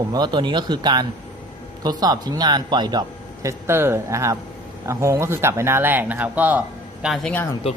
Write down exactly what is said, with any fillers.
แล้วก็ตัวนี้ก็คือการทดสอบชิ้นงานปล่อยดรอปเทสเตอร์นะครับโฮมก็คือกลับไปหน้าแรกนะครับก็การใช้งานของตัว